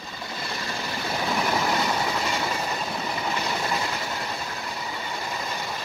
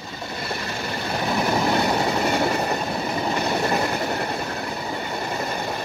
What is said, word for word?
(no speech)